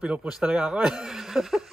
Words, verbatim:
pinupush talaga ako eh.